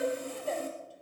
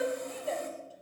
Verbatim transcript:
(no speech)